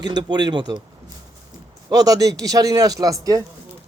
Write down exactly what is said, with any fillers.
কিন্তু পরীর মতো। ও দাদি কি শাড়ি নিয়ে আসলো আজকে?